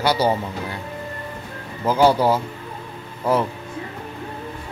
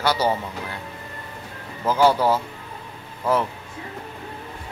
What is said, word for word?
较大问咧，无够大，哦。